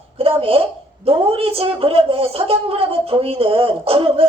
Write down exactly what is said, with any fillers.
그 다음에 노을이 질 무렵에 석양 무렵에 보이는 구름은